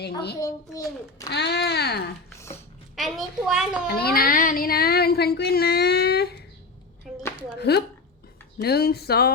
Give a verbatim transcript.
อย่างนี้เพนกวินอ่าอันนี้ตัวหนูอันนี้นะอันนี้นะเป็นเพนกวินนะอันนี้ตัวฮึบหนึ่งสอง